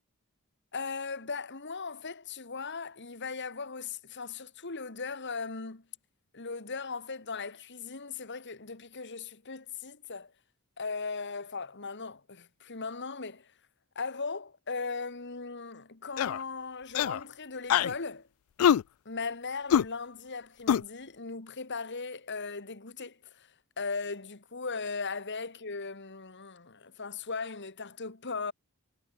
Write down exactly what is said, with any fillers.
Euh, bah, moi, en fait, tu vois, il va y avoir aussi, enfin, surtout l'odeur, euh, l'odeur, en fait, dans la cuisine. C'est vrai que depuis que je suis petite, euh, enfin, maintenant, euh, plus maintenant, mais avant, euh, Ah, quand je ah, rentrais de aïe, l'école, euh, ma mère, le euh, lundi euh. après-midi, nous préparait euh, des goûters. Euh, du coup, euh, avec, euh, enfin, soit une tarte aux pommes,